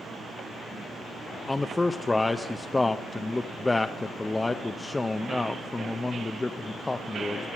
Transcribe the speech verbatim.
On the first rise, he stopped and looked back at the light which shone out from among the dripping cotton boards